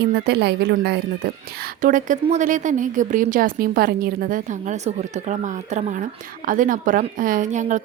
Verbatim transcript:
ഇന്നത്തെ ലൈവിലുണ്ടായിരുന്നത്. തുടക്കം മുതലേ തന്നെ ഗബ്രിയും ജാസ്മിയും പറഞ്ഞിരുന്നത് തങ്ങൾ സുഹൃത്തുക്കൾ മാത്രമാണ്, അതിനപ്പുറം ഞങ്ങൾക്ക്